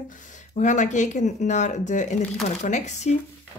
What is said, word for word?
We gaan dan kijken naar de energie van de connectie.